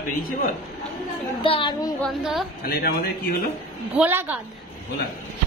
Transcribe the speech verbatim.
বেরিয়েছে বল, দারুণ গন্ধ। তাহলে এটা আমাদের কি হলো? ভোলা গাদ। ভোলা